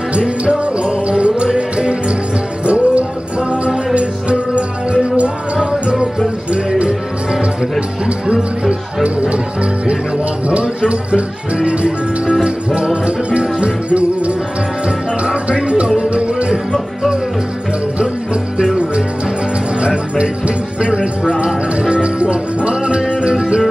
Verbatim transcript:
And as she threw the snow in a one-horse open sleigh, what a beautiful goes, I'll bring all the way, oh, oh, tell them up their ring, and making spirits bright, what fun it is.